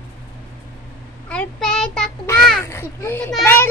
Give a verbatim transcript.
Alpe, tak na!